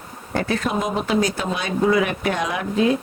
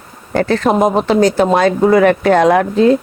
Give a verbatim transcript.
এটি সম্ভবত মেটামাইটগুলোর একটা অ্যালার্জি।